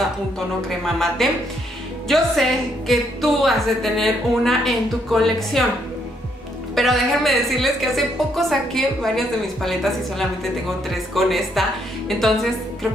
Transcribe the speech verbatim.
un tono crema mate. Yo sé que tú has de tener una en tu colección, pero déjenme decirles que hace poco saqué varias de mis paletas y solamente tengo tres con esta. Entonces creo